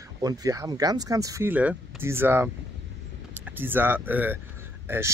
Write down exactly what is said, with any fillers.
Und wir haben ganz, ganz viele dieser, dieser äh,